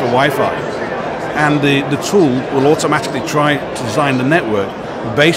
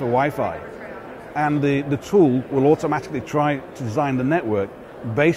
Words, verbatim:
Wi-Fi. And the, the tool will automatically try to design the network based